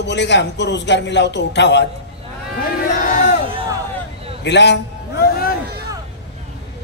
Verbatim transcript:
बोलेगा हमको रोजगार मिला हो तो उठाओ हाथ। मिला?